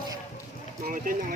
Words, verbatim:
Nào trên nào